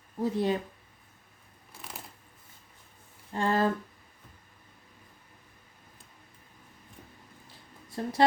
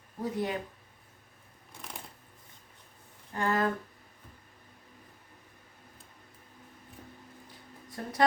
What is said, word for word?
ودياب. Um, sometimes